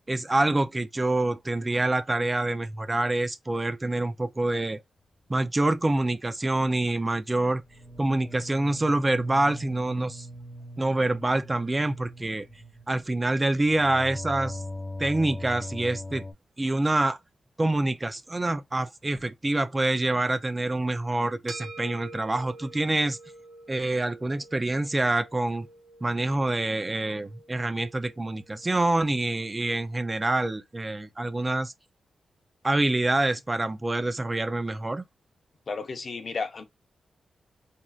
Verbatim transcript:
es algo que yo tendría la tarea de mejorar, es poder tener un poco de mayor comunicación y mayor comunicación no solo verbal, sino no, no verbal también, porque al final del día esas técnicas y este y una comunicación a- a- efectiva puede llevar a tener un mejor desempeño en el trabajo. ¿Tú tienes eh, alguna experiencia con manejo de eh, herramientas de comunicación y, y en general eh, algunas habilidades para poder desarrollarme mejor? Claro que sí, mira,